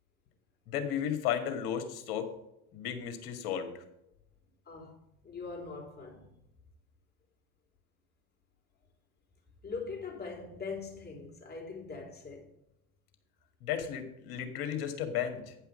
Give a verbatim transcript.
Then we will find a lost sock, big mystery solved. Ah, you are not fun. Look at a ben- bench things. I think that's it. That's lit- literally just a bench.